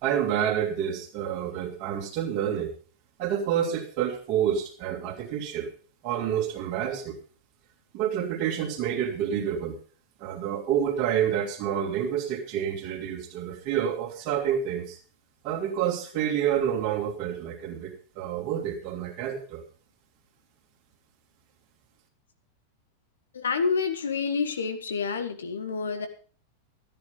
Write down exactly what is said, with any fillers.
I am bad at this, uh, but I'm still learning. At the first, it felt forced and artificial, almost embarrassing. But repetitions made it believable. Uh, the over time, that small linguistic change reduced the fear of starting things, uh, because failure no longer felt like a vic- uh, verdict on my character. Language really shapes reality more than